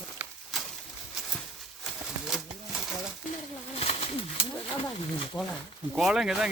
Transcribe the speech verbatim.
கோலம் இங்கே தான்